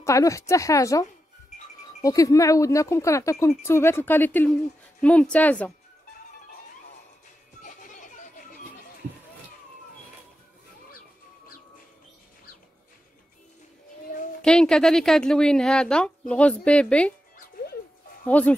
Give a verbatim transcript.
وقع له حتى حاجه. وكيف ما عودناكم كنعطيكم التوبات الكاليتي الممتازه. كاين كذلك هذا اللوين هذا الغوز بيبي، غوز